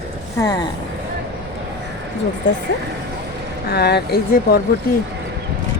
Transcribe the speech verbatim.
হ্যাঁ জ্বলতেছে। আর এই যে বরবটি